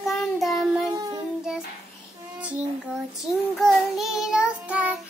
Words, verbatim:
on the mountain, just jingle, jingle, little star.